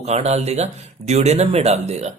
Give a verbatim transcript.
कहाँ डाल देगा, ड्यूडेनम में डाल देगा।